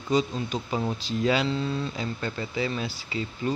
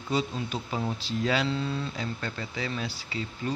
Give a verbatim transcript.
Good untuk pengujian M P P T Meskiplu